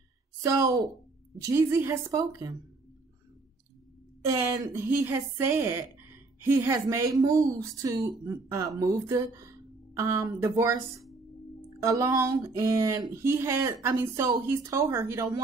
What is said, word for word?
So Jeezy has spoken. And he has said he has made moves to uh, move the um, divorce along. And he had, I mean, so he's told her he don't want